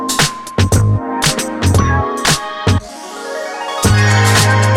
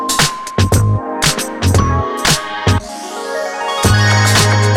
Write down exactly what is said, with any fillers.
(no speech)